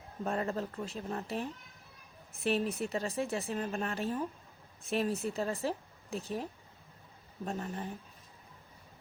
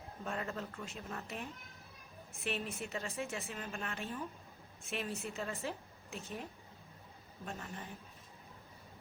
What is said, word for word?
बारह double crochet बनाते हैं। सेम इसी तरह से जैसे मैं बना रही हूँ, सेम इसी तरह से देखिए बनाना है।